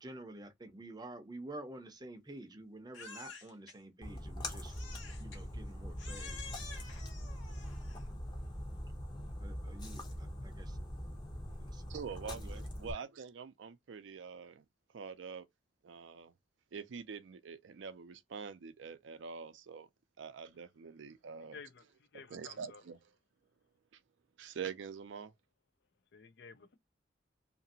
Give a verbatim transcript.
generally, I think we are we were on the same page. We were never not on the same page. It was just, you know, getting more clarity. But uh, you, I, I guess. Cool. Well, well, I think I'm I'm pretty uh, caught up. Uh, if he didn't, it, it never responded at, at all, so I, I definitely. Uh, he gave, he gave a thumbs up. Say again, Zamal. So he gave a